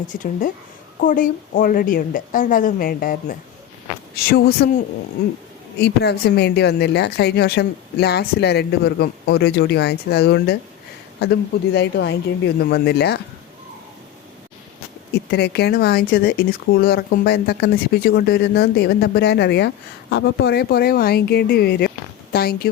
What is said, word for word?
വെച്ചിട്ടുണ്ട്. കുടയും ഓൾറെഡി ഉണ്ട്, അതുകൊണ്ട് അതും വേണ്ടായിരുന്നു. ഷൂസും ഈ പ്രാവശ്യം വേണ്ടി വന്നില്ല. കഴിഞ്ഞ വർഷം ലാസ്റ്റിലാണ് രണ്ട് പേർക്കും ഓരോ ജോഡി വാങ്ങിച്ചത്, അതുകൊണ്ട് അതും പുതിയതായിട്ട് വാങ്ങിക്കേണ്ടി ഒന്നും വന്നില്ല. ഇത്രയൊക്കെയാണ് വാങ്ങിച്ചത്. ഇനി സ്കൂൾ തുറക്കുമ്പോൾ എന്തൊക്കെ നശിപ്പിച്ച് കൊണ്ടുവരുന്നതെന്ന് ദൈവം തമ്പുരാനറിയാം. അപ്പോൾ പുറേ പുറേ വാങ്ങിക്കേണ്ടി വരും. Thank you.